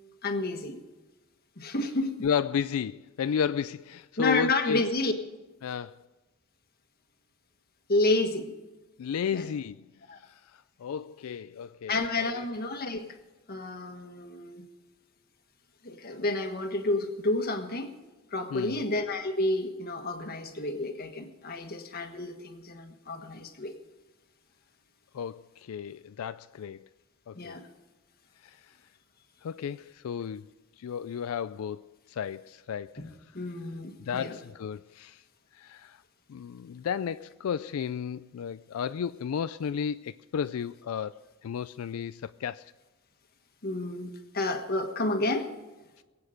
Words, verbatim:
I'm lazy. You are busy. When you are busy. So No, no, not okay. busy. Uh, Lazy. Lazy. Okay, okay, And when I'm, you know, like, um, like uh, when I want to do do something properly, hmm. then I'll be, you know, organized way. Like I can, I just handle the things in an organized way. Okay, that's great. Okay. Yeah. Okay, so you you have both sides, right? Mm, yeah. That's good. Mm, then next question, like, are you emotionally expressive or emotionally sarcastic? Mm, uh, uh, come again?